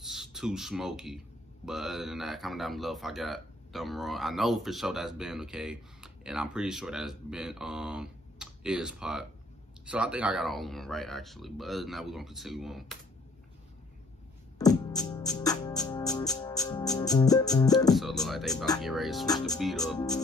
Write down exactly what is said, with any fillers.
it's too smoky. But other than that, comment down below if I got them wrong. I know for sure that's Ben okay, and I'm pretty sure that's Ben um is pot. So I think I got all of them right actually. But other than that, we're gonna continue on. So it look like they about to get ready to switch the beat up.